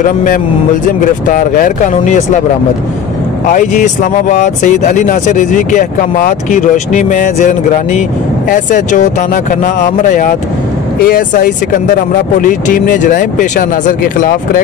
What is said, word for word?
जुर्म में मुलजिम गिरफ्तार, गैर कानूनी असला बरामद। आई जी इस्लामाबाद सईद अली नासिर रिजवी के अहकामात की रोशनी में ज़ेर निगरानी एस एच ओ थाना खन्ना आमर हयात A S I Sikandar Amra police team ने जराइम पेशा नाज़र के खिलाफ